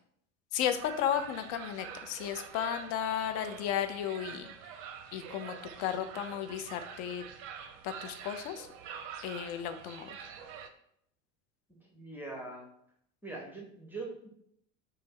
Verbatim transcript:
Si es para trabajo, una camioneta. Si es para andar al diario y, y como tu carro para movilizarte para tus cosas, eh, el automóvil. Ya. Mira, yo, yo